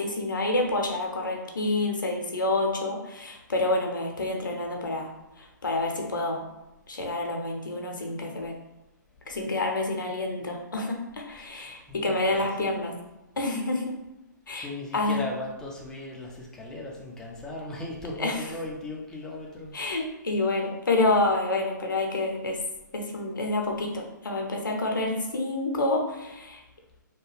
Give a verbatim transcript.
sin aire puedo llegar a correr quince, dieciocho, pero bueno, me estoy entrenando para, para ver si puedo llegar a los veintiuno sin, que se me, sin quedarme sin aliento y que me den las piernas. Yo ni siquiera ah. aguanto subir las escaleras sin cansarme y tomando veintiún kilómetros. Y bueno, pero bueno, pero hay que, es, es, un, es de a poquito. Empecé a correr cinco